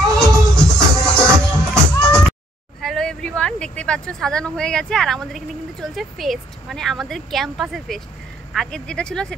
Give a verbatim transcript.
Hello everyone, দেখতেই পাচ্ছ সাজানো হয়ে গেছে আর আমাদের এখানে কিন্তু চলছে ফেস্ট, মানে আমাদের ক্যাম্পাসের ফেস্ট। আগের যেটা ছিল